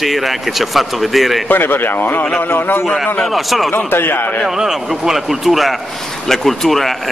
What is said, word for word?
sera che ci ha fatto vedere. Poi ne parliamo, no, no, no, no, no, no, no, no, solo non tagliare. Parliamo, no, no, come la cultura, la cultura